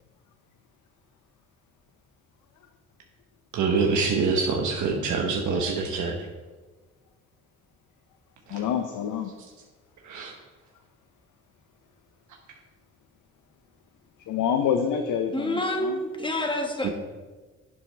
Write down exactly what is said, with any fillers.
قبل بشینی اسم بازی کنیم چند روز بازی نکردیم. سلام سلام. شما هم بازی نکردید؟ من یه هر از